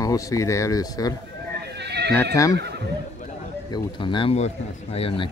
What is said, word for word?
Hosszú ide először netem, jó úton nem volt, azt már jönnek